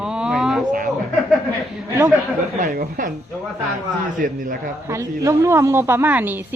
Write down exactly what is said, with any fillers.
ไม่หนาสามรถใหม่ประมาณสี่เซนนี่แหละครับรวมๆงบประมาณนี่